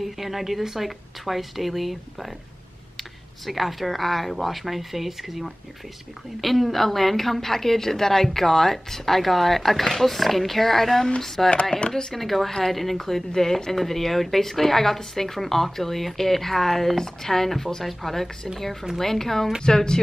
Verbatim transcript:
And I do this like twice daily, but it's like after I wash my face because you want your face to be clean. In a Lancome package that I got, I got a couple skincare items, but I am just gonna go ahead and include this in the video. Basically, I got this thing from Octoly. It has ten full-size products in here from Lancome. So two